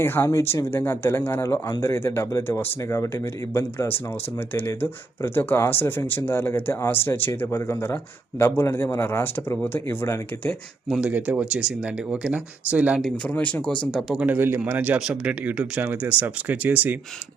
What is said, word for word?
హామీ ఇచ్చిన విధంగా తెలంగాణలో అందరూ అయితే డబ్బులు అయితే వస్తున్నాయి కాబట్టి మీరు ఇబ్బంది పడాల్సిన అవసరం అయితే లేదు. ప్రతి ఒక్క ఆశ్రయ పెన్షన్దారులకు అయితే ఆశ్రయ చేతి పథకం ద్వారా డబ్బులు అనేది మన రాష్ట్ర ప్రభుత్వం ఇవ్వడానికి అయితే ముందుకైతే వచ్చేసిందండి. ఓకేనా. సో ఇలాంటి ఇన్ఫర్మేషన్ కోసం తప్పకుండా వెళ్ళి మన జాబ్స్ అప్డేట్ యూట్యూబ్ ఛానల్ అయితే సబ్స్క్రైబ్ చేసి